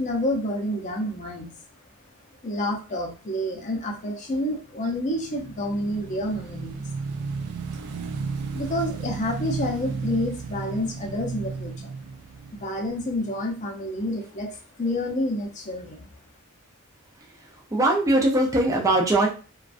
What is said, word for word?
never burden young minds. Laughter, play, and affection only should dominate their memories. Because a happy childhood creates balanced adults in the future. Balance in joint family reflects clearly in its children. One beautiful thing about joint